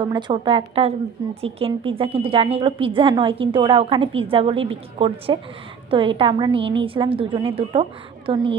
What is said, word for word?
আমরা ছোট একটা চিকেন পিৎজা, কিন্তু জানি এগুলো পিৎজা নয়, কিন্তু ওরা ওখানে পিৎজা বলেই বিক্রি করছে। তো এটা আমরা নিয়ে নিয়েছিলাম দুজনে দুটো। তো নিয়ে